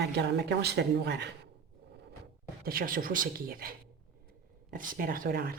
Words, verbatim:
أرجع كي غنشد النغارة تشوفوا سكية هاد السميرة ثورة